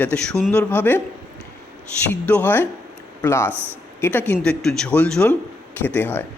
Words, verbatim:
যাতে সুন্দরভাবে সিদ্ধ হয়, প্লাস এটা কিন্তু একটু ঝোল ঝোল খেতে হয়।